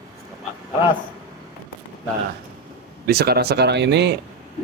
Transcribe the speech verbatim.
Alas. Nah, di sekarang-sekarang ini